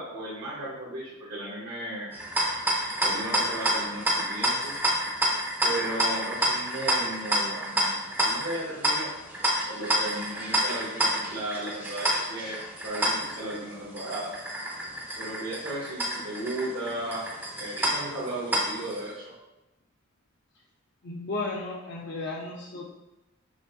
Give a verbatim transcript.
o el manga, mejor dicho, porque el anime yo no tengo la experiencia, pero es muy, muy bueno. Porque la la verdad es que probablemente la segunda temporada. Pero quería saber si te gusta, eh, ¿qué hemos hablado contigo de eso? Bueno, en realidad nosotros,